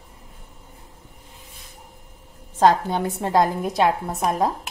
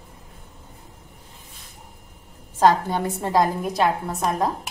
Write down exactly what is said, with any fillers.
साथ में हम इसमें डालेंगे चाट मसाला